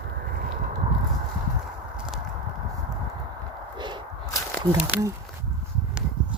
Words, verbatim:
Enggak kan?